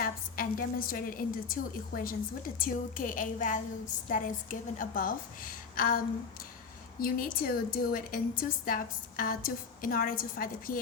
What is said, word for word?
steps and demonstrated in the two equations with the two K A values that is given above. Um, you need to do it in two steps uh, to in order to find the P A